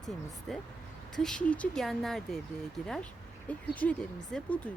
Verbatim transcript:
ettiğimizde taşıyıcı genler devreye girer ve hücrelerimize bu duyguyu